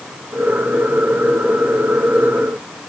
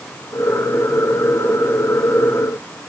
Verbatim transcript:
(no speech)